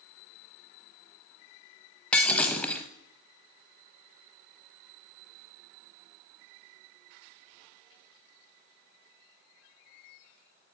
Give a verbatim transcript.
(no speech)